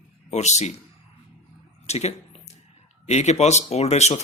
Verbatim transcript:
और सी, ठीक है। ए के पास ओल्ड रेशियो